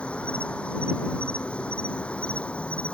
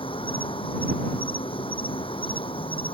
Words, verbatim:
(no speech)